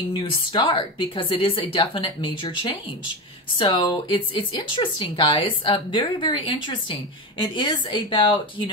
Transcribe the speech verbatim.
new start, because it is a definite major change. So it's it's interesting, guys. Uh, very, very interesting. It is about, you know,